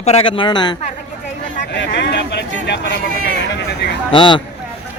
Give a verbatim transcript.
ವ್ಯಾಪಾರ ಆಗದ್ ಮಾಡೋಣ. ಹಾಂ